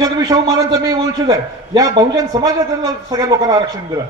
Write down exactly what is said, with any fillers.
छत्रपती शाहू महाराजांचा मी वंशज आहे, या बहुजन समाजातील सगळ्या लोकांना आरक्षण दिलं.